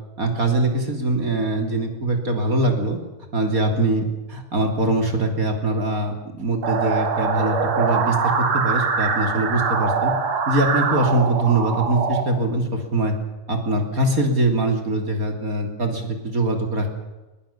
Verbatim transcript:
আ কাজে লেগেছে জন অ্যা জেনে খুব একটা ভালো লাগলো। আ যে আপনি আমার পরামর্শটাকে আপনার আ মধ্যে যে একটা ভালো একটা প্রভাব বিস্তার করতে পারে সেটা আপনি আসলে বুঝতে পারছেন। জি, আপনাকে অসংখ্য ধন্যবাদ। আপনি চেষ্টা করবেন সবসময় আপনার কাছের যে মানুষগুলো দেখা আ তাদের সাথে একটু যোগাযোগ রাখতে।